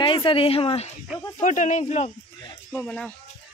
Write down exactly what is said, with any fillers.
Guys और ये हमारा फोटो नहीं ब्लॉग वो बनाओ।